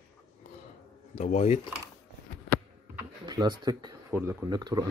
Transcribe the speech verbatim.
the white plastic for the connector